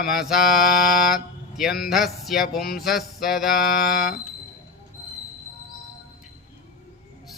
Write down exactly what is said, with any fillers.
मसात्यन्धस्य पुंसः सदा